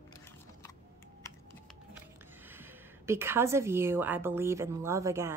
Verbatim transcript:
Because of you, I believe in love again.